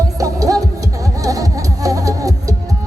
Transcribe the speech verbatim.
(no speech)